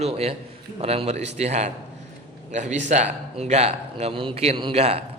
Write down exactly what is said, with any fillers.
ya orang beristihad. Nggak bisa, enggak, nggak mungkin, enggak.